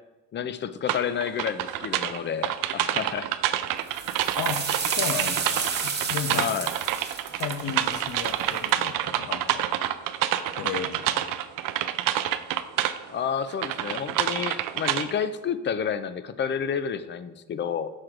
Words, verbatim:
何一つ語れないぐらいのスキルなので。あ、そうなんです。でも、はい、最近自信があってる。ああ、そうですね。本当に、まあ、にかい作ったぐらいなんで語れるレベルじゃないんですけど、